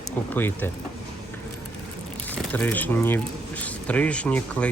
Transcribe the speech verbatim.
купити. Стрижні, стрижні клей.